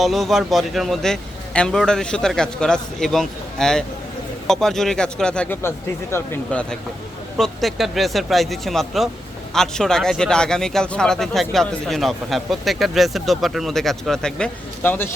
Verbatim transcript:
All over বডিটার মধ্যে embroidery সুতার কাজ করা এবং কপার জরির কাজ করা থাকবে, প্লাস ডিজিটাল প্রিন্ট করা থাকবে। প্রত্যেকটা ড্রেসের প্রাইস দিচ্ছি মাত্র আটশো টাকায়, যেটা আগামীকাল সারাদিন থাকবে আপনাদের জন্য অফার। হ্যাঁ, প্রত্যেকটা ড্রেসের দোপাট্টার মধ্যে কাজ করা থাকবে। তো আমাদের